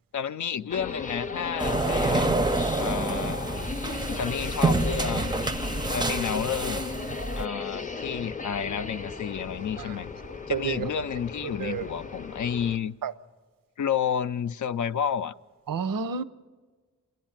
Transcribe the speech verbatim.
แต่มันมีอีกเรื่องหนึ่งนะ ถ้า ถ้าอย่าง อ่า ซันนี่ชอบเรื่อง thirteen Hours อ่า ที่ I Love Legacy อะไรนี่ใช่ไหม จะมีอีกเรื่องหนึ่งที่อยู่ในหัวผม ไอ้ ครับ Lone Survival อะ อ๋อ